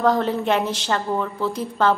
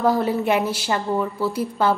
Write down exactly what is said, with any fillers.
হলেন জ্ঞানের সাগর, পতিত পাবন